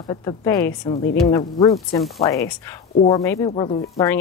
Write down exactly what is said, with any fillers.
at the base and leaving the roots in place, or maybe we're learning